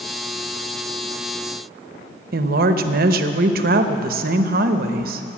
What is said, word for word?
In large measure, we traveled the same highways.